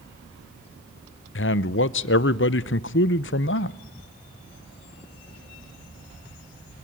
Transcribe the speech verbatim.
And what's everybody concluded from that?